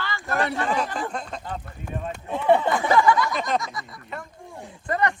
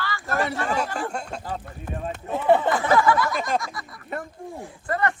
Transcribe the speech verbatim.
સરસ